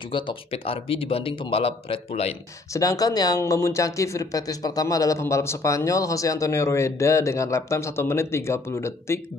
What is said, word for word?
juga top speed R B dibanding pembalap Red Bull lain. Sedangkan yang memuncaki free practice pertama adalah pembalap Spanyol Jose Antonio Rueda dengan lap time satu menit tiga puluh detik